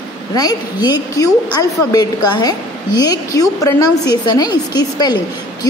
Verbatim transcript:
Right right? ये Q alphabet का है, ये क्यू प्रोनाउंसिएशन है, इसकी स्पेलिंग